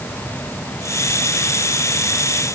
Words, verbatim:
(no speech)